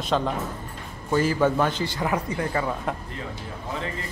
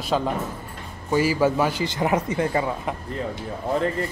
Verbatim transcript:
माशाल्लाह कोई बदमाशी शरारती नहीं कर रहा। और एक